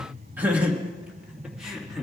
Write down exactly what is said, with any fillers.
(no speech)